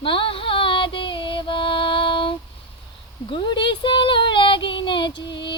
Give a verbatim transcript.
Mahadeva ಗುಡಿಸಲೊಳಗಿನ ji